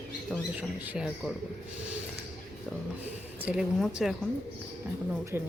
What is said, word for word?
তোমাদের সঙ্গে শেয়ার করব। তো ছেলে ঘুমোচ্ছে, এখন এখনও উঠেনি।